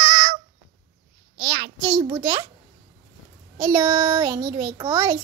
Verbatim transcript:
Eh, acah ibu tu eh. Hello, yang ni dua ekor.